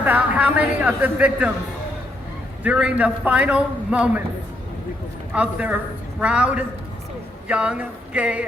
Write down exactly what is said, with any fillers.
About how many of the victims during the final moments of their proud young gay